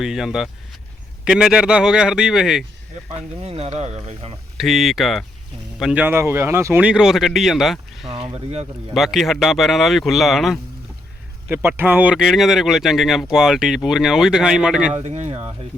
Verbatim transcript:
ਹੋਈ ਜਾਂਦਾ। ਕਿੰਨੇ ਚਿਰ ਦਾ ਹੋ ਗਿਆ ਹਰਦੀਪ ਇਹ? ਇਹ ਪੰਜ ਮਹੀਨਾ ਦਾ ਹੋ ਗਿਆ ਬਈ ਹੁਣ। ਠੀਕ ਆ, ਪੰਜਾਂ ਦਾ ਹੋ ਗਿਆ ਹਨਾ। ਸੋਹਣੀ ਗਰੋਥ ਕੱਢੀ ਜਾਂਦਾ। ਹਾਂ ਵਧੀਆ ਕਰੀ ਜਾਂਦਾ। ਬਾਕੀ ਹੱਡਾਂ ਪੈਰਾਂ ਦਾ ਵੀ ਖੁੱਲਾ ਹਨਾ। ਤੇ ਪੱਠਾਂ ਹੋਰ ਕਿਹੜੀਆਂ ਤੇਰੇ ਕੋਲੇ ਚੰਗੀਆਂ ਕੁਆਲਿਟੀ ਪੂਰੀਆਂ ਉਹ ਵੀ ਦਿਖਾਈ ਮਾੜੀਆਂ?